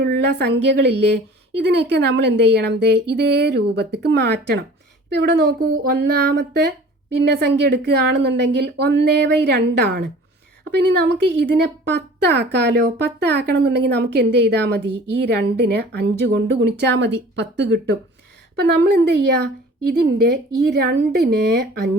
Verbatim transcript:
ഉള്ള സംഖ്യകളില്ലേ, ഇതിനൊക്കെ നമ്മൾ എന്ത് ചെയ്യണം, ദേ ഇതേ രൂപത്തിക്ക് മാറ്റണം. ഇപ്പം ഇവിടെ നോക്കൂ, ഒന്നാമത്തെ ഭിന്നസംഖ്യ എടുക്കുകയാണെന്നുണ്ടെങ്കിൽ ഒന്നേ ബൈ രണ്ടാണ്. അപ്പം ഇനി നമുക്ക് ഇതിനെ പത്താക്കാലോ. പത്താക്കണം എന്നുണ്ടെങ്കിൽ നമുക്ക് എന്ത് ചെയ്താൽ മതി, ഈ രണ്ടിന് അഞ്ച് കൊണ്ട് ഗുണിച്ചാൽ മതി, പത്ത് കിട്ടും. അപ്പം നമ്മൾ എന്ത് ചെയ്യുക, ഇതിൻ്റെ ഈ രണ്ടിന് അഞ്ച്